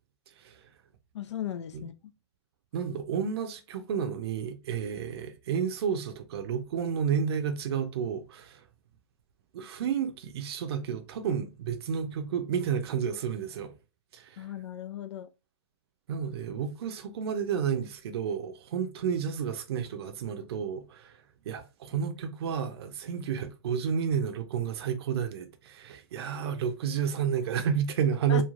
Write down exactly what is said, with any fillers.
あ、そうなんですね。なんだ、同じ曲なのに、えー演奏者とか録音の年代が違うと、雰囲気一緒だけど多分別の曲みたいな感じがするんですよ。ああ、なるほど。なので、僕そこまでではないんですけど、本当にジャズが好きな人が集まると、いや、この曲はせんきゅうひゃくごじゅうにねんの録音が最高だよねって。いやー、ろくじゅうさんねんかなみたいな話